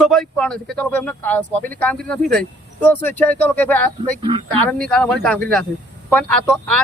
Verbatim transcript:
તો ભાઈ પણ કે ચાલો ભાઈ અમને સોંપેલી કામગીરી નથી થઈ તો સ્વેચ્છાએ ચાલો કે ભાઈ કંઈક કારણની કારણે અમારી કામગીરી ના થઈ, પણ આ તો આ